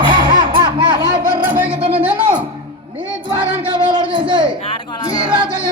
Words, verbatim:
అలా బర్ర పైకి తన నేను నీ ద్వారంగా వేలాడు చేసే ఈ రాజయ్య